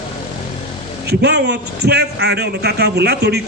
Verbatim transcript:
ṣùgbọ́n àwọn twelve Ààrẹ Ọ̀nà Kakanfò látòrí